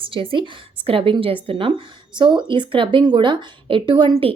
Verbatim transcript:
చేసి స్క్రబ్బింగ్ చేస్తున్నాం. సో ఈ స్క్రబ్బింగ్ కూడా ఎటువంటి